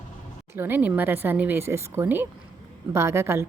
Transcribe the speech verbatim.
ఇంట్లోనే నిమ్మరసాన్ని వేసేసుకొని బాగా కలుపు